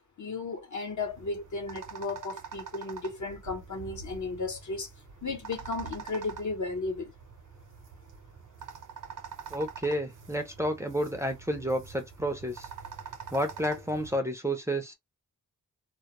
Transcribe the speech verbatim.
You end up with a network of people in different companies and industries, which become incredibly valuable. Okay, let's talk about the actual job search process. What platforms or resources